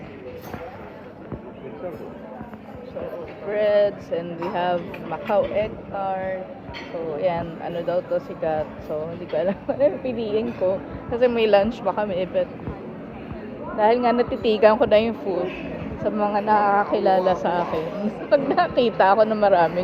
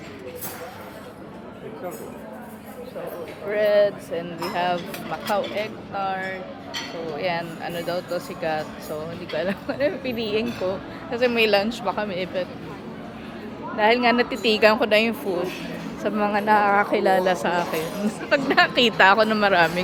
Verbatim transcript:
So, breads, and we have Macau egg tart. So, yan, ano daw to sikat. So, hindi ko alam kung ano piliin ko. Kasi may lunch pa kami. But, dahil nga natitigan ko na yung food sa mga nakakilala sa akin. Pag nakita ako ng marami.